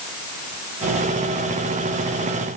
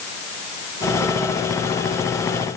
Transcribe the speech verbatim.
(no speech)